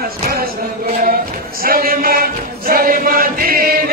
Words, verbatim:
سلم سلم دين